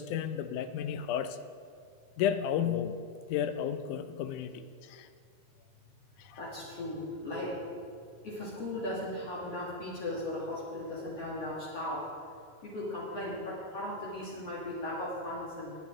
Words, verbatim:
understand the black many hearts their own home, their own co- community. That's true. Like, if a school doesn't have enough teachers or a hospital doesn't have enough staff, people complain. But part of the reason might be lack of funds and